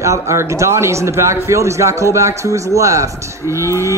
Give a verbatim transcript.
Our Gadani's in the backfield. He's got Koback to his left. He